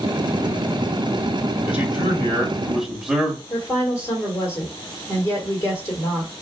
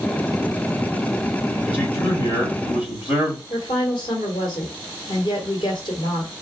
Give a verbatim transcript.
As he drew near, it was observed... Her final summer was it, and yet we guessed it not.